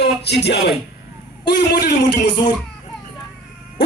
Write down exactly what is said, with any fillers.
Shiti Abai. Huyu mtu ni mtu mzuri.